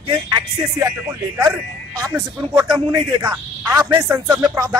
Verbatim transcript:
के एक्सेसिया को लेकर आपने सुप्रीम कोर्ट का मुंह नहीं देखा, आपने संसद में प्रावधान